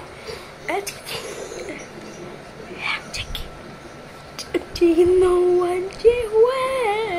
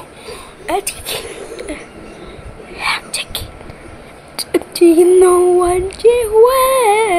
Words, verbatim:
أتكلم أتكلم أتكلم